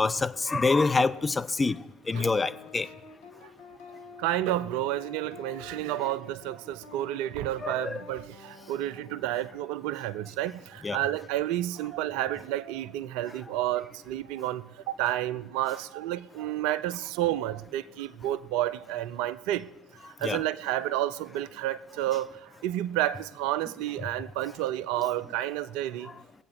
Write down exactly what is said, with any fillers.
uh, suc- they will help to succeed in your life. Okay. Kind of, bro. As in, you're like mentioning about the success correlated or pa- pa- correlated to developing our good habits, right? Yeah. Uh, like every simple habit, like eating healthy or sleeping on time, must like matters so much. They keep both body and mind fit. As in, Yeah. like habit also build character. If you practice honestly and punctually or kindness daily,